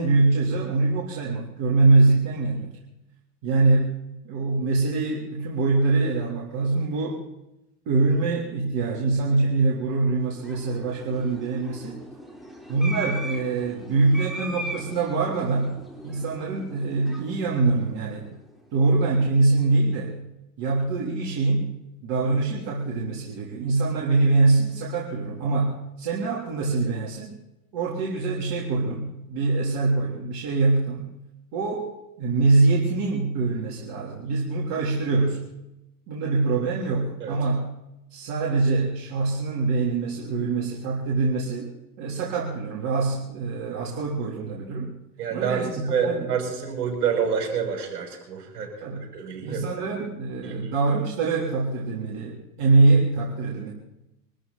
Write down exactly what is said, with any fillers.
büyük ceza onu yok saymak, görmemezlikten gelmek. Yani o meseleyi bütün boyutlarıyla ele almak lazım. Bu övülme ihtiyacı, insanın kendiyle gurur duyması vesaire, başkalarının beğenmesi. Bunlar e, büyüklenme noktasında varmadan insanların e, iyi yanlarının, yani doğrudan kendisinin değil de yaptığı iyi şeyin, davranışın takdir edilmesi gerekiyor. İnsanlar beni beğensin, sakat dururum. Ama sen ne yaptın da seni beğensin? Ortaya güzel bir şey koydun, bir eser koydun, bir şey yaptın. O meziyetinin övülmesi lazım. Biz bunu karıştırıyoruz. Bunda bir problem yok. Evet. Ama sadece şahsının beğenilmesi, övülmesi, takdir edilmesi e, sakat bir durum. Rahatsız, e, hastalık boyutunda bir durum. Yani narsist ve narsistin boyutlarına ulaşmaya başlıyor artık bu. Yani, İnsanların e, davranışları takdir edilmeli, emeği takdir edilmeli.